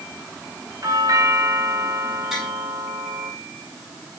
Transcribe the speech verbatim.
(no speech)